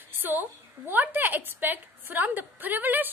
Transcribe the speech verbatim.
So, what they expect from the privileged